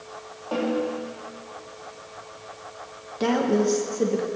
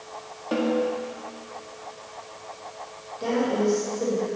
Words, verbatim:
Doubtless, said the